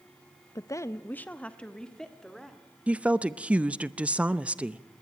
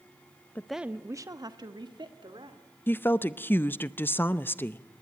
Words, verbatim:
But then we shall have to refit the raft. He felt accused of dishonesty.